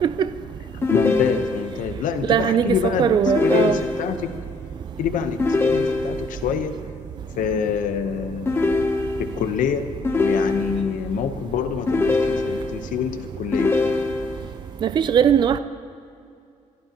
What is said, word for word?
ممتاز ممتاز. لا انت لا بقى هنيجي احكي لي بقى سفر و اه الاكسبيرينس بتاعتك، احكي لي بقى عن الاكسبيرينس بتاعتك شويه في في الكليه، ويعني موقف برضه ما تقدرش تنسيه وانت في الكليه. مفيش غير ان واحد